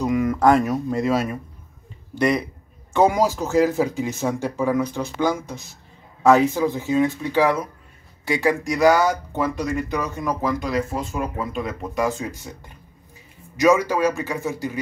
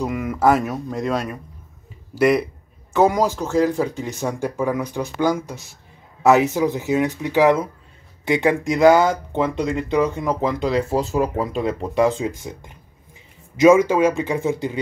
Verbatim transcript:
un año, medio año, de cómo escoger el fertilizante para nuestras plantas. Ahí se los dejé bien explicado, qué cantidad, cuánto de nitrógeno, cuánto de fósforo, cuánto de potasio, etcétera. Yo ahorita voy a aplicar fertilizante